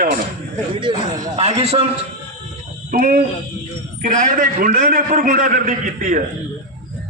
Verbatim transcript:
आगे समझ तू किराए के गुंडे के उपर गुंडागर्दी की है।